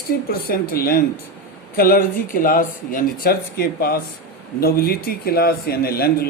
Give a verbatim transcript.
sixty percent length clergy class यानी church के पास, nobility class यानी लैंड